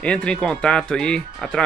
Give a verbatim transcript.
entre em contato aí através